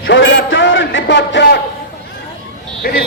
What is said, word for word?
স্বৈরাচার নিপাত যাক।